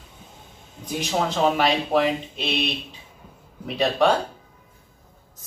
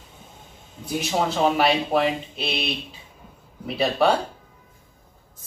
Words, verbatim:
জি সমান সমান nine point eight metre per